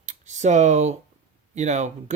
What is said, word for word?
so, you know, good.